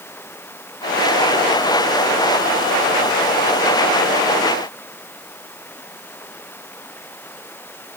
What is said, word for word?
(no speech)